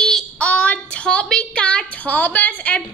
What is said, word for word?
on Tommy Cat Thomas and